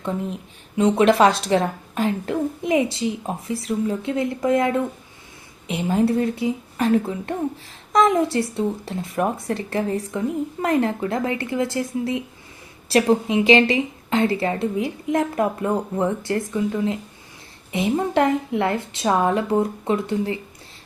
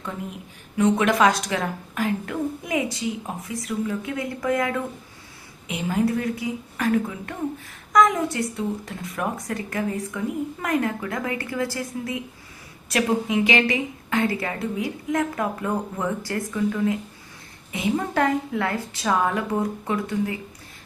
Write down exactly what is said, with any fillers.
కొని నువ్వు కూడా ఫాస్ట్గా రా అంటూ లేచి ఆఫీస్ రూమ్లోకి వెళ్ళిపోయాడు. ఏమైంది వీడికి అనుకుంటూ ఆలోచిస్తూ తన ఫ్రాక్ సరిగ్గా వేసుకొని మైనా కూడా బయటికి వచ్చేసింది. చెప్పు ఇంకేంటి అడిగాడు వీర్ ల్యాప్టాప్లో వర్క్ చేసుకుంటూనే. ఏముంటాయి, లైఫ్ చాలా బోర్ కొడుతుంది.